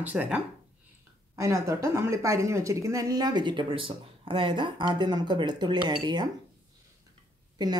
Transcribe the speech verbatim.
കാണിച്ചു തരാം. അതിനകത്തോട്ട് നമ്മളിപ്പോൾ അരിഞ്ഞു വെച്ചിരിക്കുന്ന എല്ലാ വെജിറ്റബിൾസും, അതായത് ആദ്യം നമുക്ക് വെളുത്തുള്ളി ആഡ് ചെയ്യാം, പിന്നെ